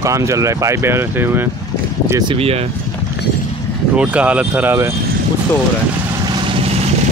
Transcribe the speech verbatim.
काम चल रहा है, पाइप रखे हुए हैं, जेसीबी है, रोड का हालत ख़राब है, कुछ तो हो रहा है।